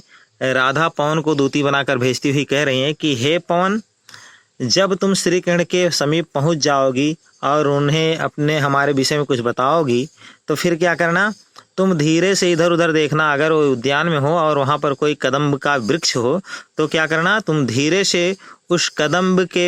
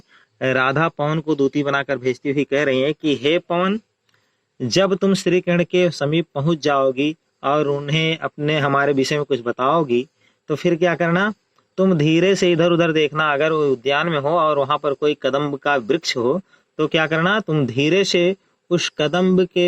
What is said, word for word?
राधा पवन को दूती बनाकर भेजती हुई कह रही हैं कि हे पवन, जब तुम श्री कृष्ण के समीप पहुंच जाओगी और उन्हें अपने हमारे विषय में कुछ बताओगी तो फिर क्या करना, तुम धीरे से इधर उधर देखना। अगर वो उद्यान में हो और वहाँ पर कोई कदम्ब का वृक्ष हो तो क्या करना, तुम धीरे से उस कदम्ब के